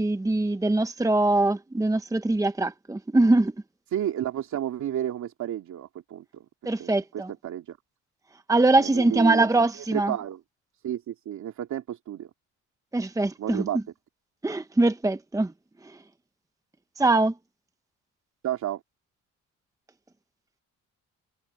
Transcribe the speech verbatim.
di- del nostro, del nostro trivia crack. Sì, la possiamo vivere come spareggio a quel punto, perché questo è Perfetto. pareggiato. Allora ci sentiamo alla Quindi mi prossima. preparo. Sì, sì, sì. Nel frattempo studio. Perfetto. Voglio batterti. Perfetto. Ciao. Ciao, ciao.